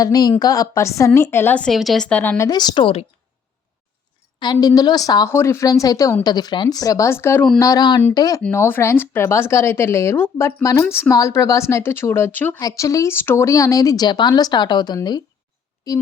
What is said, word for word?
ఇంకా ఆ పర్సన్ని ఎలా సేవ్ చేస్తారన్నది స్టోరీ. అండ్ ఇందులో సాహో రిఫరెన్స్ అయితే ఉంటుంది ఫ్రెండ్స్. ప్రభాస్ గారు ఉన్నారా అంటే నో ఫ్రెండ్స్, ప్రభాస్ గారు అయితే లేరు. బట్ మనం స్మాల్ ప్రభాస్ని అయితే చూడొచ్చు. యాక్చువల్లీ స్టోరీ అనేది జపాన్లో స్టార్ట్ అవుతుంది.